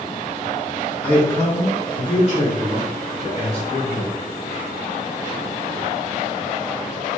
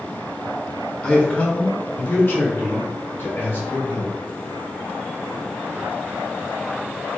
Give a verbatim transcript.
I have come with your children to ask your help.